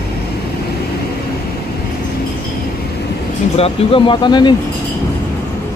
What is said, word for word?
Ini berat juga muatannya nih.